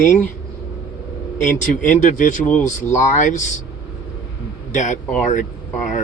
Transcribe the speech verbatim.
into individuals' lives that are are